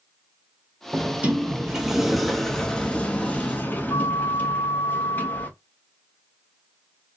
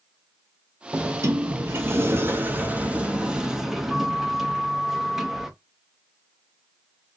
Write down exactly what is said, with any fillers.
(no speech)